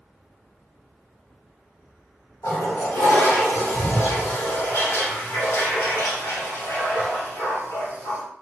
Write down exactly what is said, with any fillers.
(no speech)